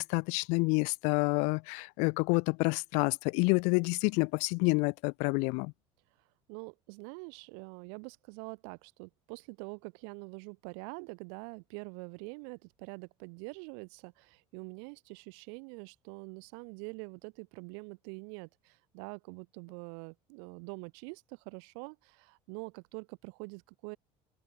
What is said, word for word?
достаточно места, э, какого-то пространства, или вот это действительно повседневная твоя проблема? Ну, знаешь, э, я бы сказала так, что после того, как я навожу порядок, да, первое время этот порядок поддерживается, и у меня есть ощущение, что на самом деле вот этой проблемы-то и нет. Да, как будто бы, э, дома чисто, хорошо, но как только проходит какое